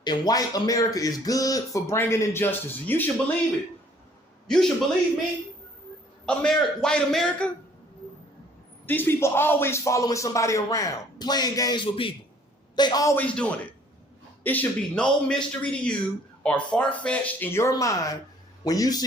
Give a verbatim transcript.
And white America is good for bringing injustice. You should believe it. You should believe me. Ameri- white America, these people always following somebody around, playing games with people. They always doing it. It should be no mystery to you or far-fetched in your mind when you see